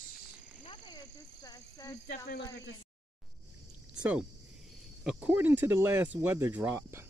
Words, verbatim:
Nothing, it just uh, says you definitely look like this. So, according to the last weather drop,